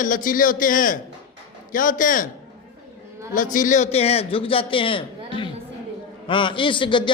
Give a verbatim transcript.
लचीले होते हैं, क्या होते हैं? लचीले होते हैं, झुक जाते हैं। हाँ, इस गद्य